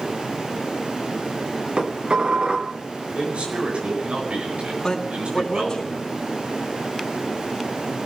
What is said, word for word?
In spiritual cannot be imited. But, it must be felt.